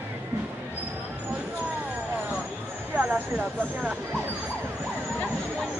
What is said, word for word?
Bien lâché là, pas bien lâché.